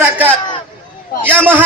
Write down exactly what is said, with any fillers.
Yang